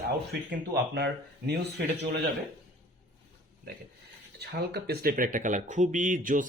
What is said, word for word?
Outfit কিন্তু আপনার news ফিডে চলে যাবে। দেখেন হালকা পেস্ট টাইপের একটা কালার, খুবই জোস